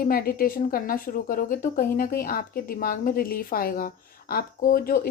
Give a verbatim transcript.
Meditation करना शुरू करोगे तो कहीं ना कहीं आपके दिमाग में रिलीफ आएगा। आपको जो